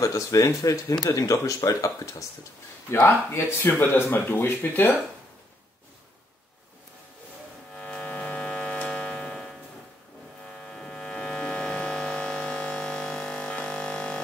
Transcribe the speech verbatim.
wird das Wellenfeld hinter dem Doppelspalt abgetastet. Ja, jetzt führen wir das mal durch, bitte.